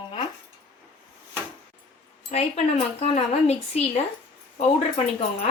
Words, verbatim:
Fry பண்ண மக்கானாவை மிக்சியில் powder பண்ணிக்கோங்க.